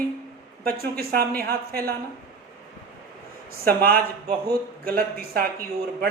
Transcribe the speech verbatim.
बच्चों के सामने हाथ फैलाना समाज बहुत गलत दिशा की ओर बढ़